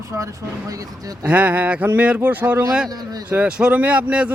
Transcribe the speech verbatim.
শহরে শোরুম হয়ে গেছে যেহেতু। হ্যাঁ হ্যাঁ, এখন মেহেরপুর শোরুমে শোরুমে আপনি